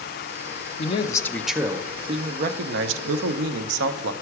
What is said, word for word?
We know this to be true, for you have recognized overweening self-love.